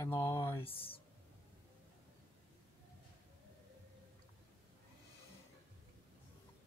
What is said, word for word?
É nóis.